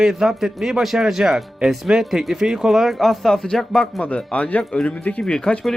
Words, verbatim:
zapt etmeyi başaracak. Esme teklife ilk olarak asla sıcak bakmadı. Ancak önümüzdeki birkaç bölüm